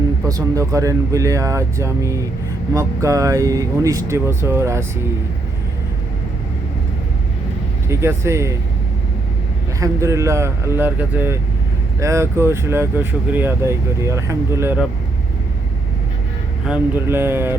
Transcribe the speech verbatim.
পছন্দ করেন বলে আজ আমি মক্কায় উনিশটি বছর আছি। ঠিক আছে, আলহামদুলিল্লাহ, আল্লাহর কাছে লাখো লাখো শুকরিয়া আদায় করি। আলহামদুলিল্লাহ রব আলহামদুলিল্লাহ।